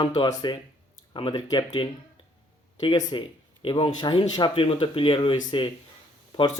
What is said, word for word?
শান্ত আছে আমাদের ক্যাপ্টেন, ঠিক আছে, এবং শাহিন সাফরির মতো প্লেয়ার রয়েছে ফরচুন